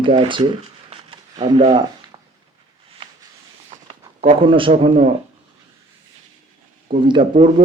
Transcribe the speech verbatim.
আছে। আমরা কখনো সখনো কবিতা পড়ব।